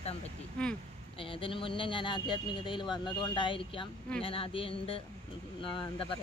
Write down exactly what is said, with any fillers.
എത്താൻ പറ്റി. ഇതിനു മുന്നേ ഞാൻ ആധ്യാത്മികതയിൽ വന്നതുകൊണ്ടായിരിക്കാം ഞാൻ ആദ്യം ഉണ്ട് എന്താ പറയുക